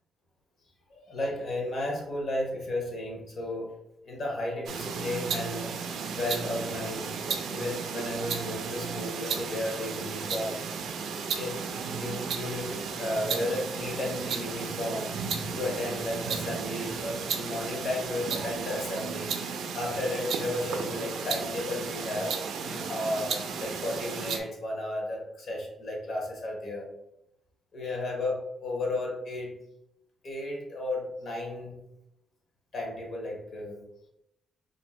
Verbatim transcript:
Like in my school life, if you're saying, so in the highly disciplined and well organized, even when I was going to school, so there the uniform, okay, you you will uh, wear a neat and clean uniform to attend like assembly. Or in morning time you will attend the assembly. After that there was a like timetable we have, uh, like forty minutes, one hour the session like classes are there. We have a overall eight eight or nine timetable like uh,